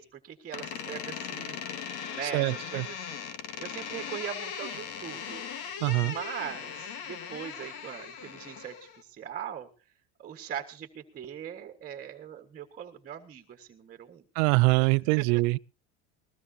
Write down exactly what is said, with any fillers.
por que, que ela se escreve assim, né? Certo, certo. Eu sempre recorria muito ao YouTube. Aham. Mas, depois aí com a inteligência artificial, o chat G P T é meu, colo- meu amigo, assim, número um. Aham, entendi.